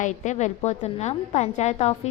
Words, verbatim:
అయితే వెళ్ళిపోతున్నాం. పంచాయత్ ఆఫీస్